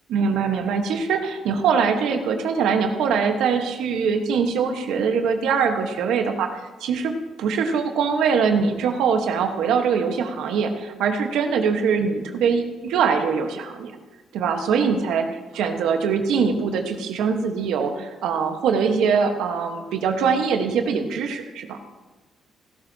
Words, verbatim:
明白明白。其实你后来这个听起来你后来再去进修学的这个第二个学位的话，其实不是说光为了你之后想要回到这个游戏行业，而是真的就是你特别热爱这个游戏行业，对吧？所以你才选择就是进一步的去提升自己有，呃，获得一些，呃，比较专业的一些背景知识，是吧？